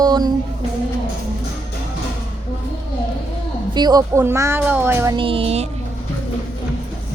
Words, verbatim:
อุ่นฟีลอบอุ่นมากเลยวันนี้